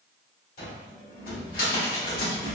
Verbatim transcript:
(no speech)